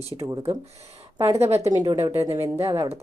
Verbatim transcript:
ഒഴിച്ചിട്ട് കൊടുക്കും. അപ്പോൾ അടുത്ത പത്ത് മിനിറ്റ് കൊണ്ട് വിട്ടിരുന്ന് വെന്ത് അത് അവിടെ